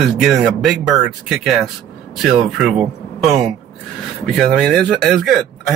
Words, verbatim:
is getting a Big Bird's kick-ass seal of approval. Boom. Because, I mean, it was, it was good. I